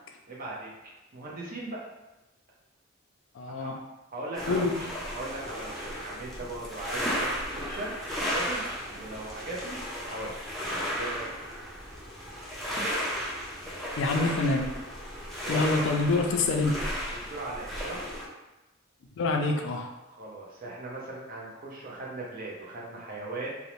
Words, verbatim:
عيب عليك مهندسين بقى. اه هقول لك هقول لك على انت برضه عايز تكشف ولو عجبني هقول يا حبيبي تمام. يلا طب دورك تسأل انت. الدور عليك الدور عليك اه خلاص. احنا مثلا هنخش وخدنا بلاد وخدنا حيوان